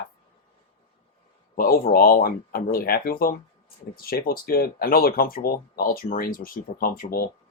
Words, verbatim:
But overall, I'm I'm really happy with them. I think the shape looks good. I know they're comfortable. The Ultramarines were super comfortable.